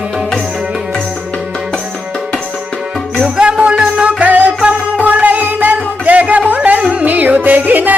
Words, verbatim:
యుగములను కల్పంబులైన జగములన్నీయు తెగిన